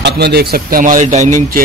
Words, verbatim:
साथ में देख सकते हैं हमारे डाइनिंग चेयर